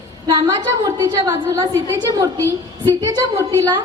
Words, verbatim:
रामाच्या मूर्तीच्या बाजूला सीतेची मूर्ती, सीतेच्या मूर्तीला